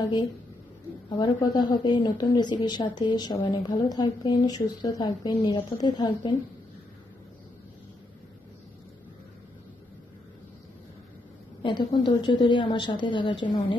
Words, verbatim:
আগে আবারও কথা হবে নতুন রেসিপির সাথে। সবাই অনেক ভালো থাকবেন, সুস্থ থাকবেন, নিরাপদে থাকবেন। এতক্ষণ ধৈর্য ধরে আমার সাথে থাকার জন্য অনেক